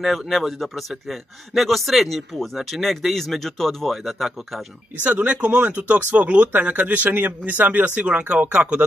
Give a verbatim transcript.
ne, ne vodi do prosvjetljenja. Nego srednji put, znači negdje između to dvoje, da tako kažem. I sad u nekom momentu tog svog lutanja, kad više nije, nisam bio siguran kao kako da